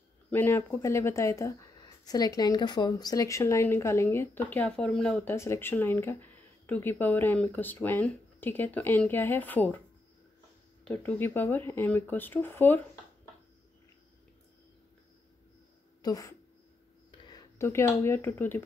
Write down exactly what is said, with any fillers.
मैंने आपको पहले बताया था सेलेक्ट लाइन का फॉर्म, सिलेक्शन लाइन निकालेंगे तो क्या फॉर्मूला होता है सिलेक्शन लाइन का, टू की power M equals to N, ठीक है। तो एन क्या है, फोर, तो टू की power M equals to four. तो तो क्या हो गया, टू टू दी